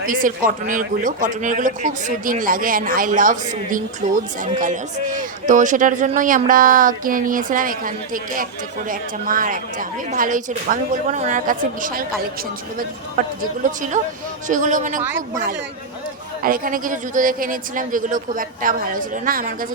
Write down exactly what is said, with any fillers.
পিসের কটনের গুলো কটনের গুলো খুব সুদিং লাগে and I love soothing clothes and colours. তো সেটার জন্যই আমরা কিনে নিয়েছিলাম এখান থেকে একটা করে, একটা মা আর একটা আমি। ভালোই ছিল, আমি বলবো না ওনার কাছে বিশাল কালেকশন ছিল, বাট যেগুলো ছিল সেগুলো মানে খুব ভালো। আর এখানে কিছু জুতো দেখে নিচ্ছিলাম যেগুলো খুব একটা ভালো ছিল না আমার কাছে।